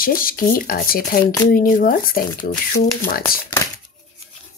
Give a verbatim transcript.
শেষ কি আছে? Thank you universe, thank you so much.